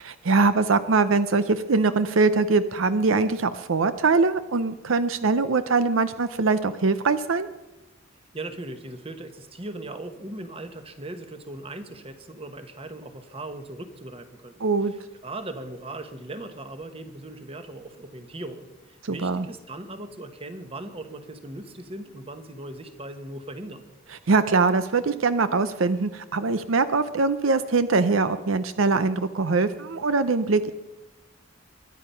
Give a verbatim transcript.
Ja, aber sag mal, wenn es solche inneren Filter gibt, haben die eigentlich auch Vorteile und können schnelle Urteile manchmal vielleicht auch hilfreich sein? Ja, natürlich, diese Filter existieren ja auch, um im Alltag schnell Situationen einzuschätzen oder bei Entscheidungen auf Erfahrungen zurückzugreifen können. Gut, Gerade bei moralischen Dilemmata aber geben persönliche Werte aber oft Orientierung. Wichtig super. ist dann aber zu erkennen, wann Automatismen nützlich sind und wann sie neue Sichtweisen nur verhindern. Ja klar, das würde ich gern mal rausfinden, aber ich merke oft irgendwie erst hinterher, ob mir ein schneller Eindruck geholfen oder den Blick